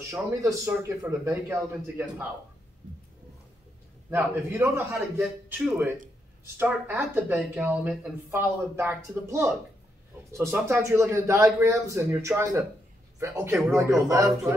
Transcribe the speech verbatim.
Show me the circuit for the bake element to get power. Now, if you don't know how to get to it, start at the bake element and follow it back to the plug. So sometimes you're looking at diagrams and you're trying to, okay, where do I go, left, right?